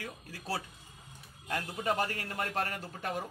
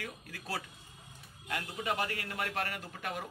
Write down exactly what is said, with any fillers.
இது code. And dupatta பாத்தீங்கன்னா இந்த மாதிரி பாருங்க துப்பட்டா வரும்.